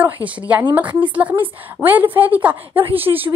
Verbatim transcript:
يروح يشري، يعني من الخميس للخميس والف هذيك يروح يشري شويه